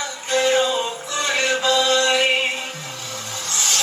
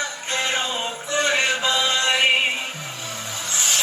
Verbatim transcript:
(no speech)